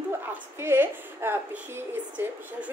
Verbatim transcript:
কিন্তু আজকে পিসি এসছে, পিসি